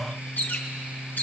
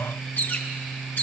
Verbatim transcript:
(no speech)